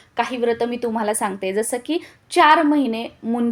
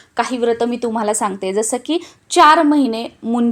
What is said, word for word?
काही व्रतं मी तुम्हाला सांगते, जसं की चार महिने मुन